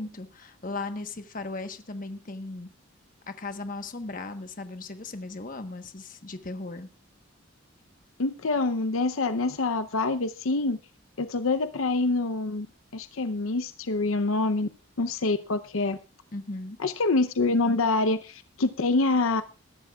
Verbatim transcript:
Lá nesse faroeste também tem A Casa Mal-Assombrada, sabe? Eu não sei você, mas eu amo esses de terror. Então, nessa, nessa vibe, assim, eu tô doida pra ir no... Acho que é Mystery o nome, não sei qual que é. Uhum. Acho que é Mystery o nome da área, que tem a